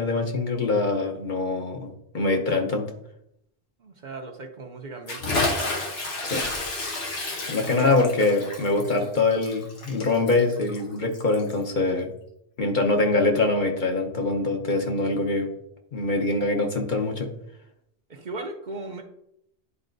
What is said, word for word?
de Mazinger la, no, no me distraen tanto. O sea, lo sé como música ambiente. Sí. Más que nada porque me gusta todo el drum and bass y el breakcore, entonces mientras no tenga letra no me distrae tanto cuando estoy haciendo algo que me tenga que concentrar mucho. Es que igual es como, me-